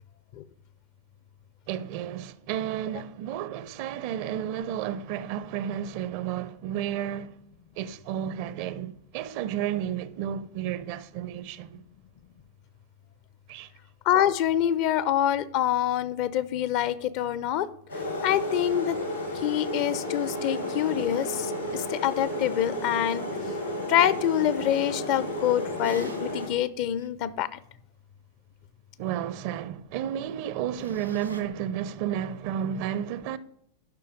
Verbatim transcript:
It is, and both excited and a little appre- apprehensive about where it's all heading. It's a journey with no clear destination. A journey we are all on, whether we like it or not. I think the key is to stay curious, stay adaptable, and try to leverage the good while mitigating the bad. Well said. And maybe also remember to disconnect from time to time.